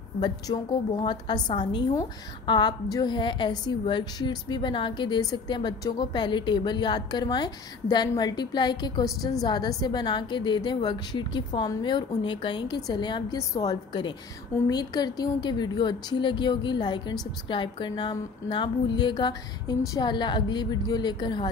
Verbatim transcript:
बच्चों को बहुत आसानी हो। आप जो है ऐसी वर्कशीट्स भी बना के दे सकते हैं बच्चों को। पहले टेबल याद करवाएं, देन मल्टीप्लाई के क्वेश्चन ज़्यादा से बना के दे दें वर्कशीट की फॉर्म में और उन्हें कहें कि चलें आप ये सॉल्व करें। उम्मीद करती हूँ कि वीडियो अच्छी लगी होगी। लाइक एंड सब्सक्राइब करना ना भूलिएगा। इंशाल्लाह अगली वीडियो लेकर हाजिर